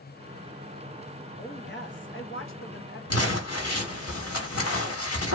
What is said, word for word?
Oh yes, I watched the Pepsi.